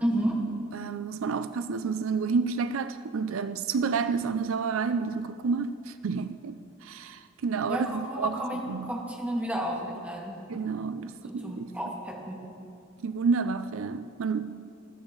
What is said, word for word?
Mhm. Ähm, muss man aufpassen, dass man es irgendwo hinkleckert. Und ähm, das Zubereiten ist auch eine Sauerei mit diesem Kurkuma. Genau, aber Ja, das ist Kurkuma auch komm ich, kommt hin und wieder auch mit rein. Genau, das So ist zum Aufpeppen. die Wunderwaffe. Man